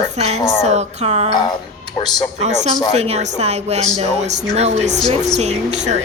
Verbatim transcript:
fence or car um, or something, or something outside, outside when the, the snow is, snow is drifting. So